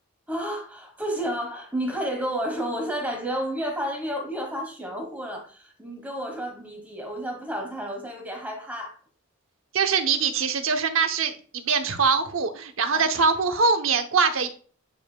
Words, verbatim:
啊，不行，你快点跟我说，我现在感觉我越发的越越发玄乎了。你跟我说谜底，我现在不想猜了，我现在有点害怕。就是谜底，其实就是那是一面窗户，然后在窗户后面挂着